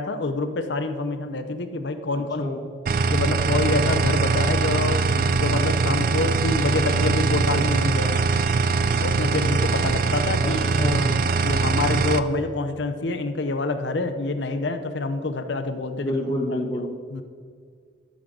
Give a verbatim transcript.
था, उस ग्रुप पे सारी इन्फॉर्मेशन रहती थी कि भाई कौन कौन हो, कि मतलब कोई ऐसा घर बचा है जो जो मतलब शाम को तीन बजे तक के दो साल में नहीं रहेगा। उसमें फिर मुझे पता लगता था कि हमारे जो हमें जो कॉन्स्टिट्यूंसी है इनका ये वाला घर है, ये नहीं गए, तो फिर हम उनको घर पे आके बोलते थे। बिल्कुल बिल्कुल।